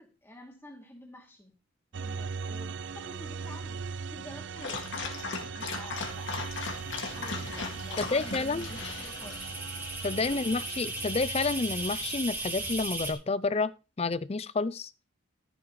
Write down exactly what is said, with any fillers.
انا مثلا بحب المحشي. تصدقي فعلا تصدقي ان المحشي تصدقي فعلا ان المحشي من الحاجات اللي لما جربتها بره ما عجبتنيش خالص.